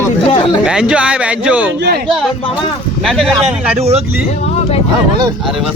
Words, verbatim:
Banjo आहे banjo. गाडी ओळखली.